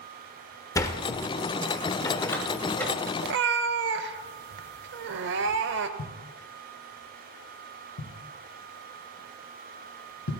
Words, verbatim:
(no speech)